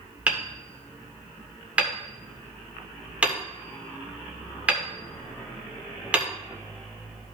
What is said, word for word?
(no speech)